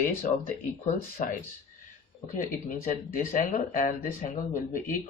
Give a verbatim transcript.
base of the equal sides. Okay, it means that this angle and this angle will be equal.